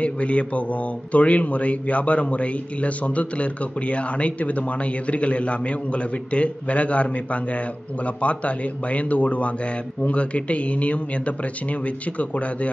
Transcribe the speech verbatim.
வெளியே போகும். தொழில் முறை, வியாபார முறை இல்ல சொந்தத்துல இருக்கக்கூடிய அனைத்து விதமான எதிரிகள் எல்லாமே உங்களை விட்டு விலக ஆரம்பிப்பாங்க. உங்களை பார்த்தாலே பயந்து ஓடுவாங்க. உங்ககிட்ட இனியும் எந்த பிரச்சனையும் வச்சுக்க கூடாது